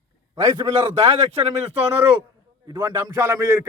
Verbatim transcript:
Rice Miller దయాదక్షిణ మీద ఇస్తూ ఉన్నారు. ఇటువంటి అంశాల మీద